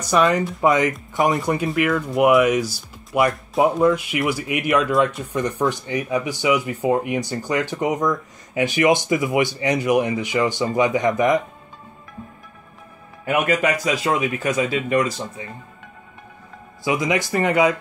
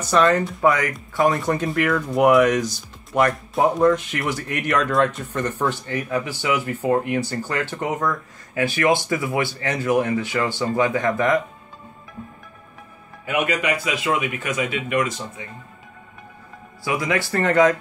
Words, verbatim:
signed by Colleen Clinkenbeard was Black Butler. She was the A D R director for the first eight episodes before Ian Sinclair took over. And she also did the voice of Angela in the show, so I'm glad to have that. And I'll get back to that shortly because I did notice something. So the next thing I got